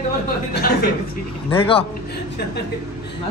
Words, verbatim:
देखो